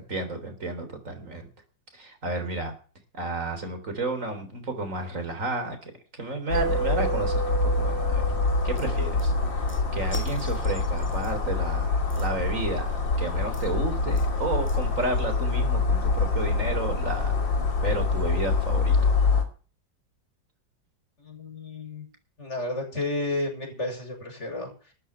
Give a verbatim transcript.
Entiendo, te entiendo totalmente. A ver, mira, ah, se me ocurrió una un un poco más relajada que, que me, me, ha- me hará conocer un poco mejor. A ver, ¿qué prefieres? ¿Que alguien se ofrezca a pagarte la, la bebida que menos te guste o comprarla tú mismo con tu propio dinero, la, pero tu bebida favorita? Mm, La verdad que mil veces yo prefiero.